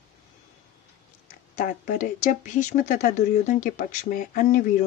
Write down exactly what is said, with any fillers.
तात्पर्य, जब भीष्म तथा दुर्योधन के पक्ष में अन्य वीरों